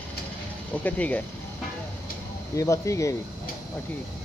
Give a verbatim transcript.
Okay ठीक है, ये बात ठीक है, ठीक।